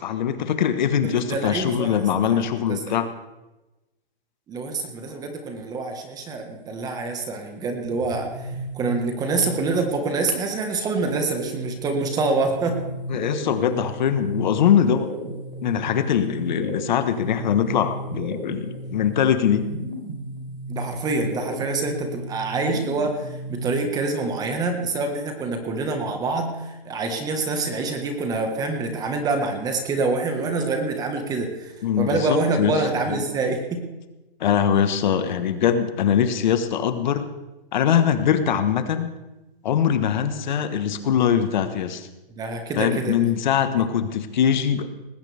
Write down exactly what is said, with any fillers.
اتعلم انت فاكر الايفنت يا اسطى بتاع الشغل العلم لما عملنا فاهم شغل بس وبتاع. اللي هو لسه في المدرسه بجد كنا اللي هو عايشين عيشه مدلعه لسه يعني بجد اللي هو كنا كنا لسه كلنا كنا لسه حاسس ان احنا اصحاب المدرسه مش مش طل- مش طلبه. يا اسطى بجد حرفيا، واظن ده من الحاجات اللي اللي ساعدت ان احنا نطلع بالمنتاليتي دي. ده حرفيا ده حرفيا لسه انت بتبقى عايش اللي هو بطريقه كاريزما معينه بسبب ان احنا كنا كلنا مع بعض عايشين نفس نفس العيشه دي وكنا فاهم بنتعامل بقى مع الناس كده واحنا واحنا صغيرين بنتعامل كده. فما بالك بقى واحنا بالظبط كبار يس. هنتعامل ازاي؟ انا يا اسطى يعني بجد انا نفسي يا اسطى اكبر. انا مهما كبرت عامه عمري ما هنسى السكول لايف بتاعتي يا اسطى. ده كده فاهم، كده. من ساعه ما كنت في كيجي